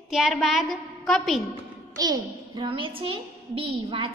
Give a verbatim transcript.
ત્યારબાદ કપિલ. એ રમે છે, બી વાંચે